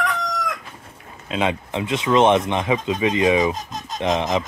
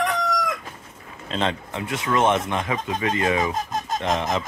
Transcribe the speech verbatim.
And I, I'm just realizing, I hope the video, uh, I